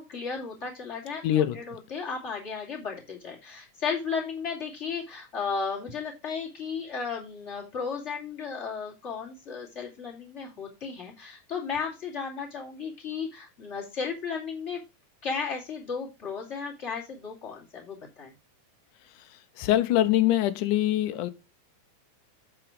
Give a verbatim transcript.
Clear होता चला जाए, क्लियर सॉर्टेड होता है। होते आप आगे आगे बढ़ते जाए। सेल्फ लर्निंग में देखिए अ, मुझे लगता है कि pros and cons self learning में होते हैं। तो मैं आपसे जानना चाहूंगी कि सेल्फ लर्निंग में क्या ऐसे दो प्रोज हैं और क्या ऐसे दो कॉन्स हैं, वो बताएं। सेल्फ लर्निंग में एक्चुअली अ,